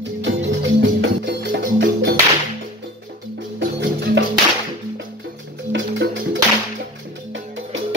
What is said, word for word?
(no speech)